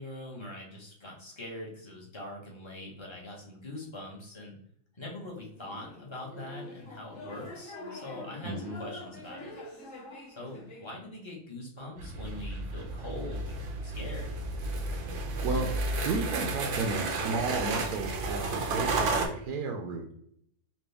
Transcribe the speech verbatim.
room or I just got scared because it was dark and late, but I got some goosebumps and I never really thought about that and how it works. So I had some questions about it. So, why do we get goosebumps when we feel cold or scared? Well, goosebumps happen when small muscles at the base of the hair root